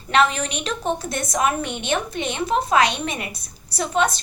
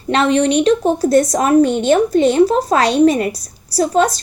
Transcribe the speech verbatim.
Now you need to cook this on medium flame for five minutes. So first